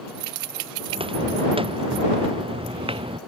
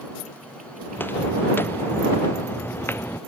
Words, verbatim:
(no speech)